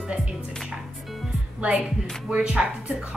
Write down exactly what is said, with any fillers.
that it's attractive. Like, we're attracted to